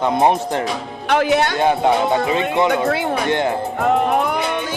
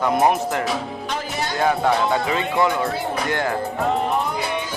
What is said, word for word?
The monster. Oh yeah? Yeah, the, the green color. The green one. Yeah. Holy